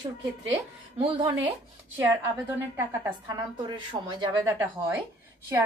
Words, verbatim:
ক্ষেত্রে মূলধনে শেয়ার আবেদনের টাকাটা স্থানান্তরের সময় জাবেদাটা হয় শেয়ার